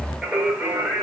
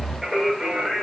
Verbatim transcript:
(no speech)